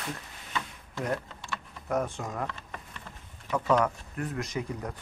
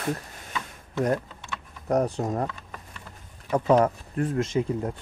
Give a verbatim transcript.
ve daha sonra kapağı düz bir şekilde